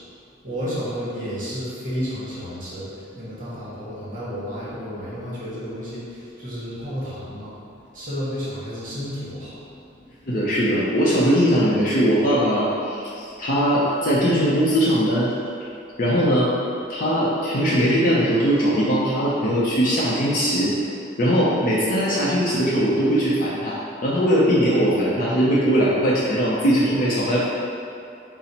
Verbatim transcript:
我小时候也是非常喜欢吃那个大大的泡泡糖，但我妈也不给我买，因为她觉得这个东西就是泡泡糖嘛，吃了对小孩子身体不好。是的，是的，我小时候印象里面是我爸爸他在证券公司上班，然后呢，他平时没事干的时候，就找一帮他的朋友去下军棋。然后每次他在下军棋的时候，我就会去烦他。然后他为了避免我烦他，他就会给我两块钱，让我自己去后面小卖部